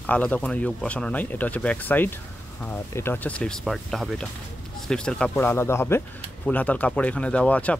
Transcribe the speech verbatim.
আলাদা কোনো ইয়োক বসানো নাই। এটা হচ্ছে ব্যাক সাইড, আর এটা হচ্ছে স্লিভস পার্টটা হবে। এটা স্লিভসের কাপড় আলাদা হবে, ফুল হাতার কাপড় এখানে দেওয়া আছে।